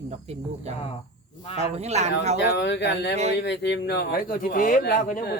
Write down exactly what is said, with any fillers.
ดอกทิมลูกเจ้าเขาเห็นหลานเขาเจ้ากันแล้วบ่มีไปทิมเนาะไผก็สิทิมแล้วก็ยังบ่